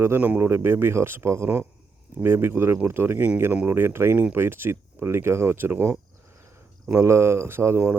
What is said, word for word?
நம்மளுடைய baby hours பார்க்குறோம். Baby குதிரை பொறுத்த வரைக்கும் இங்கே நம்மளுடைய ட்ரைனிங் பயிற்சி பள்ளிக்காக வச்சுருக்கோம். நல்லா சாதுவான